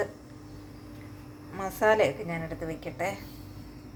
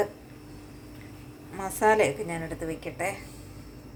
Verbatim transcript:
മസാലയൊക്കെ ഞാനെടുത്ത് വെക്കട്ടെ.